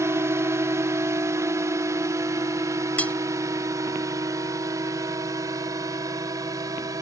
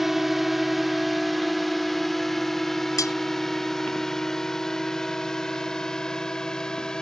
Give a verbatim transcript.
(no speech)